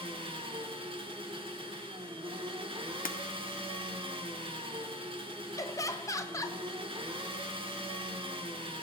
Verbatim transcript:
(no speech)